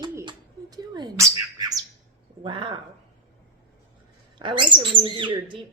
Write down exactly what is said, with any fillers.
Hey, what are you doing? Wow. I like it when you do your deep